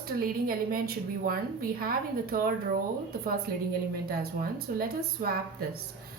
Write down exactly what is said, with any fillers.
The leading element should be one. We have in the third row the first leading element as one. So let us swap this.